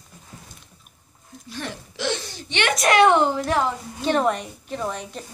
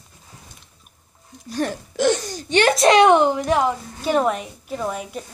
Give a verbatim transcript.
You too! No, get away, get away, get